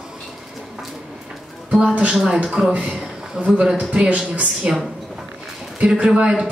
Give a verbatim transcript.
Плата желает кровь, выворот прежних схем, перекрывает